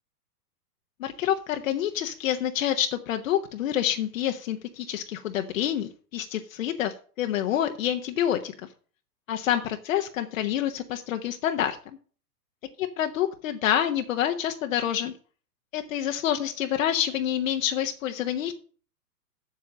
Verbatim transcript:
Маркировка «органический» означает, что продукт выращен без синтетических удобрений, пестицидов, гэ эм о и антибиотиков, а сам процесс контролируется по строгим стандартам. Такие продукты, да, они бывают часто дороже. Это из-за сложности выращивания и меньшего использования.